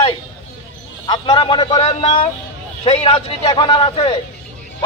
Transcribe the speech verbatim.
আপনারা মনে করেন না সেই রাজনীতি এখন আর আছে?